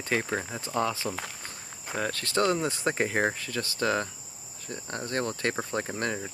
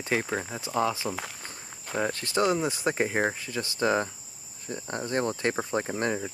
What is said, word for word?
Tapering, that's awesome. But she's still in this thicket here. She just, uh, she, I was able to taper for like a minute or two.